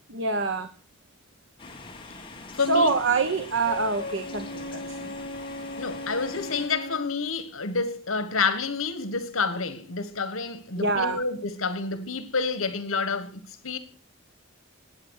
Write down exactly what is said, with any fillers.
Yeah. For So me, I uh, uh, okay, continue. no, I was just saying that for me, uh, dis- uh, traveling means discovering, discovering the Yeah. place, discovering the people, getting a lot of experience.